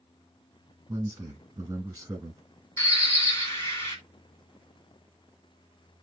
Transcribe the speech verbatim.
Wednesday, November seventh.